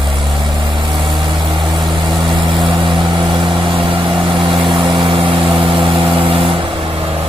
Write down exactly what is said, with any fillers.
(no speech)